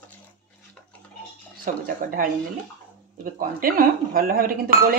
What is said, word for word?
सब जाक ढाली नेले। एबे कंटिन्यू भल भाबरे किंतु गोळे